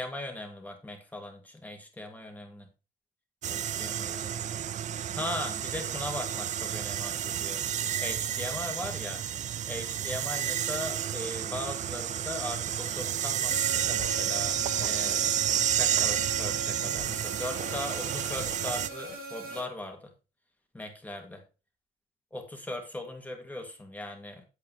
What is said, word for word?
H D M I önemli bak Mac falan için. H D M I önemli. H D M I. Ha bir de şuna bakmak çok önemli diyor. H D M I var ya. H D M I mesela e, bazılarında artık o sorun kalmasın mesela e, kaç hertz'e kadar mesela dört K otuz hertz tarzı kodlar vardı Mac'lerde. otuz hertz olunca biliyorsun yani